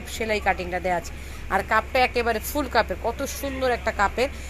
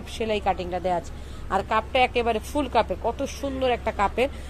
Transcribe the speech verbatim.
সেলাই কাটিংটা দেওয়া আছে। আর কাপটা একেবারে ফুল কাপের, কত সুন্দর একটা কাপের।